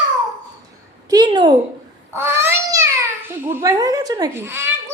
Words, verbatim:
কি no good bye হয়ে গেছো নাকি?